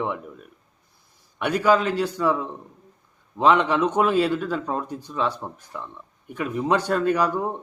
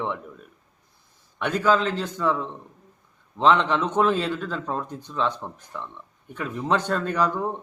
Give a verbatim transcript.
వాళ్ళు ఎవరు అధికారులు ఏం చేస్తున్నారు, వాళ్ళకు అనుకూలంగా ఏదుంటే దాన్ని ప్రవర్తించి రాసి పంపిస్తూ ఉన్నారు. ఇక్కడ విమర్శ అని కాదు,